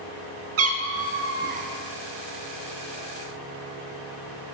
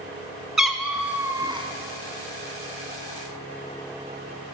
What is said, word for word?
(no speech)